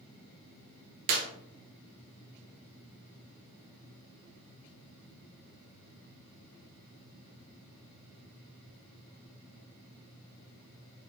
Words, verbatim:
(no speech)